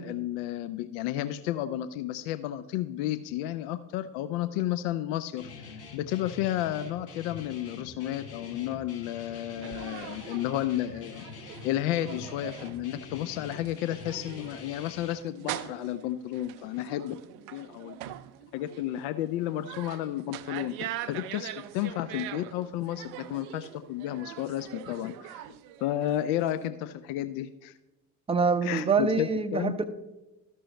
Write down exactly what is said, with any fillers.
ال ب يعني هي مش بتبقى بناطيل، بس هي بناطيل بيتي يعني أكتر، أو بناطيل مثلًا مصيف، بتبقى فيها نوع كده من الرسومات أو من نوع ال اللي هو ال الهادي شوية في إنك تبُص على حاجة كده تحس إن ما يعني مثلًا رسمة بحر على البنطلون، فأنا أحب البناطيل أو الحاجات الهادية دي اللي مرسومة على البنطلون، فدي بتس بتنفع في البيت أو في المصيف، لكن ما ينفعش تخرج بيها مشوار رسمي طبعًا. فإيه رأيك أنت في الحاجات دي؟ أنا بالنسبة بتحب لي باحب